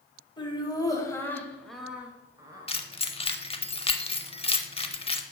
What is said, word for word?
(no speech)